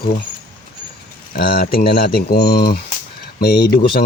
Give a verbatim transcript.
Uh, tingnan natin kung may dugos ng